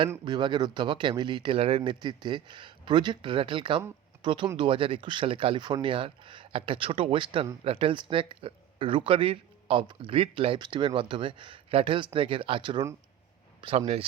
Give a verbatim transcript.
বিভাগের অধ্যাপক এমিলি টেলরের নেতৃত্বে প্রজেক্ট র্যাটেল কাম প্রথম দু হাজার একুশ সালে ক্যালিফোর্নিয়ার একটা ছোট western rattle snake রুকারির of grit live স্ট্রিমের মাধ্যমে র্যাটেল স্নেকের আচরণ সামনে